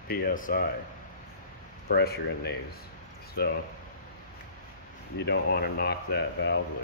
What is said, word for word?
P S I pressure in these, so you don't want to knock that valve loose.